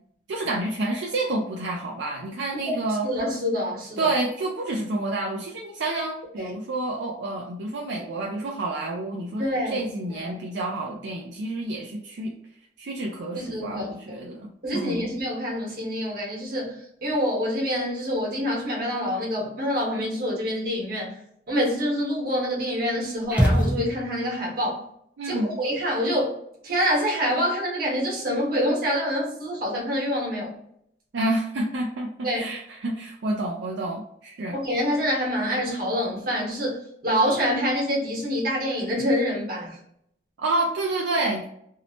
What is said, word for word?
就是感觉全世界都不太好吧？你看那个，是的，是的，是的，对，就不只是中国大陆。其实你想想，比如对说欧呃，比如说美国吧，比如说好莱坞，你说这对，几年比较好的电影，其实也是屈屈指可数吧？我就是可觉得，我这几年也是没嗯有看什么新电影，我感觉就是因为我我这边就是我经常去买麦当劳，那个麦当劳旁边就是我这边的电影院，我每次就是路过那个电影院的时候，然后我就会看他那个海报，结果我嗯。一看我就天呐，这海报看着就感觉这什么鬼东西啊，就好像丝毫想看的欲望都没有。啊，对，我懂，我懂，是，我感觉他现在还蛮爱炒冷饭，就是老喜欢拍那些迪士尼大电影的真人版。哦，对对对，